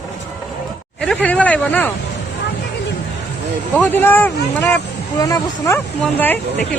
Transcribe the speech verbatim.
এইটো খেলিব লাগিব ন বহুত দিনৰ মানে পুৰণা বস্তু ন মন যায় দেখিলে